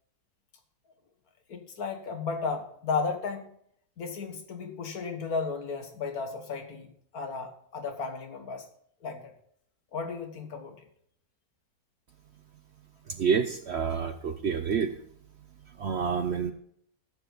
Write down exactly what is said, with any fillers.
It's like, uh, but uh, the other time, they seems to be pushed into the loneliness by the society or uh, other family members like that. What do you think about it? Yes, uh, totally agreed. Um, and